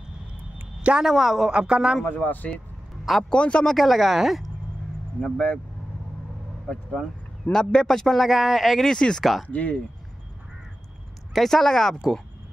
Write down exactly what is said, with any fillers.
क्या नाम आपका? नाम आप कौन सा मक्का लगाए हैं? नब्बे पचपन नब्बे पचपन लगाए हैं एग्रीसीज का जी। कैसा लगा आपको?